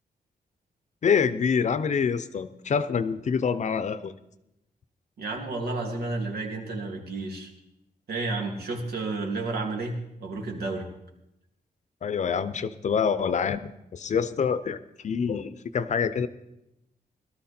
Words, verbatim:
ايه يا كبير، عامل ايه يا اسطى؟ مش عارف انك بتيجي تقعد معانا على القهوه. يا عم والله العظيم انا اللي باجي، انت اللي ما بتجيش. ايه يا عم، شفت الليفر عمل ايه؟ مبروك الدوري. ايوه يا عم، شفت بقى ولعان. بس يا اسطى يعني في في كام حاجه كده.